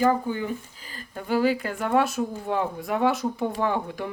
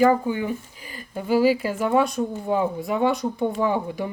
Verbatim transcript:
Дякую велике за вашу увагу, за вашу повагу до мене.